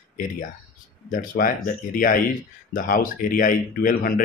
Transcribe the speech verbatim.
area. That's why the area is, the house area is twelve hundred